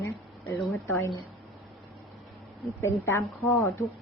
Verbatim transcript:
นะแต่ลงมาต่อยเนี่ยมันเป็นตามข้อทุก